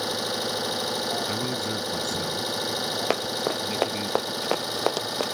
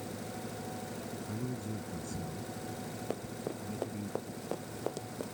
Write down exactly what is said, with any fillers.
I will exert myself, make it easy.